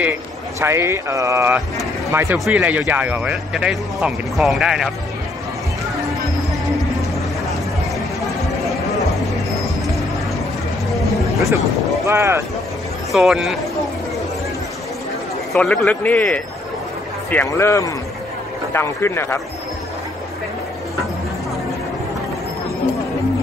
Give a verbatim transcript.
ใช้เอ่อไมค์เซลฟี่อะไรยาวๆก่อนจะได้ส่องเห็นคลองได้นะครับรู้สึกว่าโซนโซนลึกๆนี่เสียงเริ่มดังขึ้นนะครับ